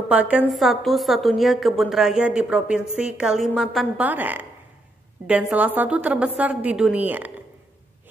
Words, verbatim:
merupakan satu-satunya kebun raya di Provinsi Kalimantan Barat dan salah satu terbesar di dunia.